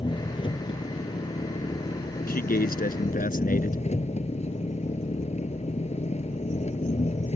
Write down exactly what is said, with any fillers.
She gazed at him fascinated.